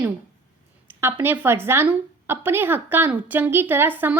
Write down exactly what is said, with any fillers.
ਨੂੰ ਆਪਣੇ ਫਰਜ਼ਾਂ ਨੂੰ, ਆਪਣੇ ਹੱਕਾਂ ਨੂੰ ਚੰਗੀ ਤਰ੍ਹਾਂ ਸਮਝ